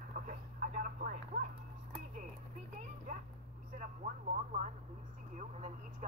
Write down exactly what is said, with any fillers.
Okay, I got a plan. What? Speed dating. Speed dating? Yeah. We set up one long line that leads to you, and then each guy